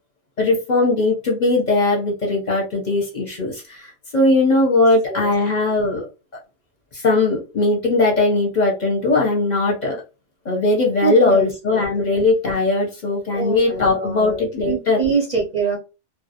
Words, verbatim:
reform need to be there with regard to these issues. So you know what, I have some meeting that I need to attend to. I'm not uh, uh, very well Okay. also. I'm really tired. So can Oh we my talk about God. it later? Please take care of